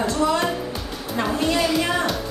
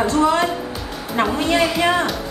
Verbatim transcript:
Chua ơi, nóng với em nhá.